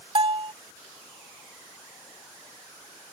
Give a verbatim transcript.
(no speech)